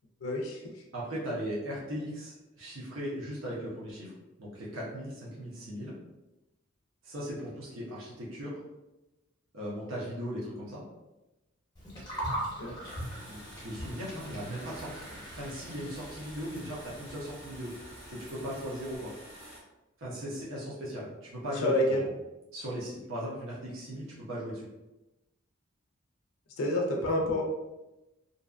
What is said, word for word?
Bah, oui. Après, tu as les R T X chiffrés juste avec le premier chiffre, donc les quatre mille, cinq mille, six mille. Ça, c'est pour tout ce qui est architecture, heu, montage vidéo, les trucs comme ça. Ouais. Le souvenir, je crois qu'il a même pas de sortie. Enfin, s'il y a une sortie vidéo, déjà, tu as une seule sortie vidéo. Et tu peux pas choisir ou quoi. Enfin, c'est c'est elles sont spéciales. Tu peux pas Sur jouer laquelle? sur les si par exemple, une R T X six mille, tu peux pas jouer dessus. C'est-à-dire, tu as pas un port?